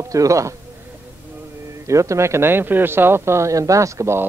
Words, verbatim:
To uh, you have to make a name for yourself uh, in basketball.